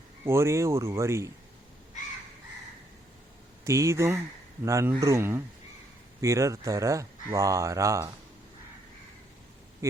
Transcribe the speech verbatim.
ஒரே ஒரு வரி. தீதும் நன்றும் பிறர் தர வாரா.